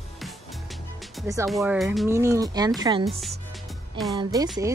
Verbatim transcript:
This is our mini entrance, and this is